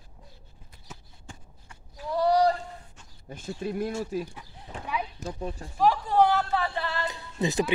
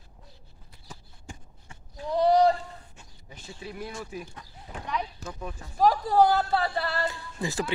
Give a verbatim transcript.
Ešte tri minúty do polčasu. Boku ho napadaj!